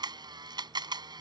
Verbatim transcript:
(no speech)